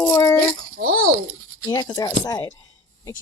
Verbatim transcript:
four. They're cold. Yeah, because they're outside.